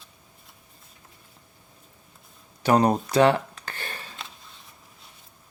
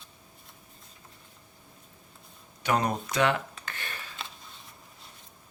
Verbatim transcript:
Donald Duck.